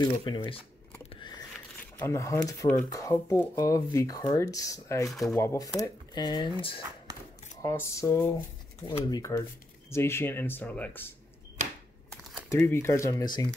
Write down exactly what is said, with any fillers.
up anyways. On the hunt for a couple of the cards, like the Wobbuffet, and also, what other V card? Zacian and Snorlax. Three V cards I'm missing.